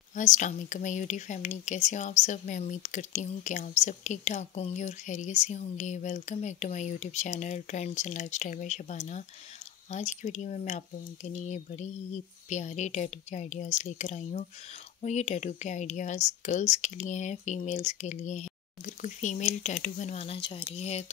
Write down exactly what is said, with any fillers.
अस्सलाम वालेकुम UT family, कैसे हो आप सब। मैं उम्मीद करती हूँ कि आप सब ठीक ठाक होंगे और खैरियत से होंगे। Welcome back to my YouTube channel trends and lifestyle bye Shabana. आज की वीडियो में मैं आप लोगों के लिए बड़े ही प्यारे टैटू के आइडियाज़ लेकर आई हूँ और ये टैटू के आइडियाज़ गर्ल्स के लिए हैं, फ़ीमेल्स के लिए हैं। अगर कोई फ़ीमेल टैटू बनवाना चाह रही है तो